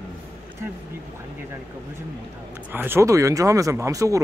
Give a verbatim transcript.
호텔 관계자니까 의심 못하고. 아 저도 연주하면서 마음속으로